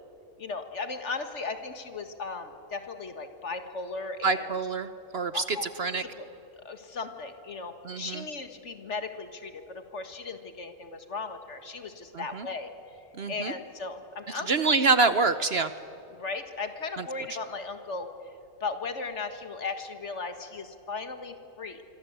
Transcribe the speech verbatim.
You know, I mean, honestly, I think she was, um, definitely, like, bipolar and, Bipolar or uh, schizophrenic. schizo uh, something, you know? She Mhm. needed to be medically treated, but, of course, she didn't think anything was wrong with her. She was just that Mhm. way. Mhm. And so, I'm That's I'm generally how that works, yeah, right? I'm kind of worried about unfortunately. my uncle, about whether or not he will actually realize he is finally free.